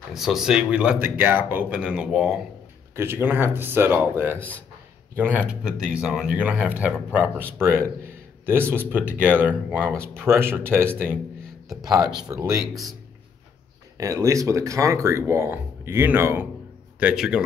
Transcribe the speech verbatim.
And so see, we left the gap open in the wall because you're going to have to set all this. You're going to have to put these on. You're going to have to have a proper spread. This was put together while I was pressure testing the pipes for leaks. And at least with a concrete wall, you know that you're going to